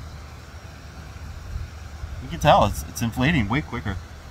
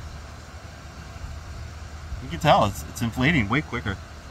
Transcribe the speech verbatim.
You can tell it's, it's inflating way quicker.